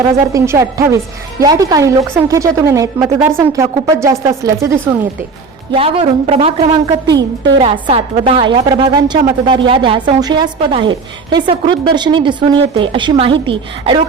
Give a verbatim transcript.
चार हजार तीनशे अठ्ठावीस या ठिकाणी लोकसंख्येच्या तुलनेत मतदार संख्या खूपच जास्त असल्याचे दिसून येते। यावरून प्रभाग क्रमांक तीन, तेरा, सात व दहा या प्रभागांच्या मतदार याद्या संशयास्पद आहेत हे सकृत दर्शनी दिसून येते, अशी माहिती ॲडव्होकेट